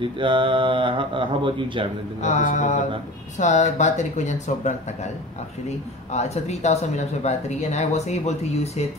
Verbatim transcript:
Uh, how about you, Jam? Uh, sa battery ko niyan sobrang tagal. Actually, uh, it's a three thousand milliamp hour battery and I was able to use it